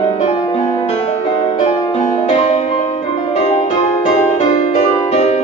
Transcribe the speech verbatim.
(no speech)